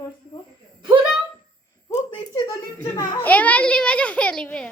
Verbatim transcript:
ফুলাম ফুল দিচ্ছি তো নিচ্ছে না এবার লিবে যাবে লিবে